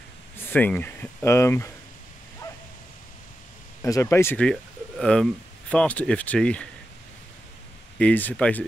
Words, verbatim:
thing. Um, and so basically, um, faster I F T is basically